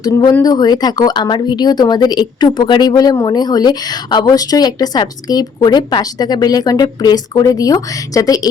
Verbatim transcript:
নতুন বন্ধু হয়ে থাকো, আমার ভিডিও তোমাদের একটু উপকারী বলে মনে হলে অবশ্যই একটা সাবস্ক্রাইব করে পাশে থাকা বেল আইকনটা প্রেস করে দিও, যাতে